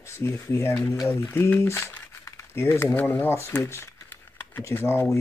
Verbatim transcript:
See if we have any L E Ds. There's an on and off switch, which is always